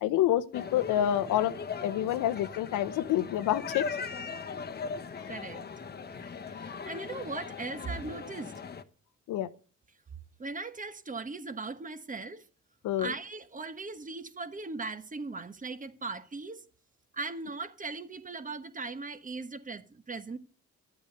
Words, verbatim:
I think most people, uh, all of everyone has different times of thinking about it. Correct. And you know what else I've noticed? Yeah. When I tell stories about myself, Mm. I always reach for the embarrassing ones. Like at parties, I'm not telling people about the time I aced a pres- present.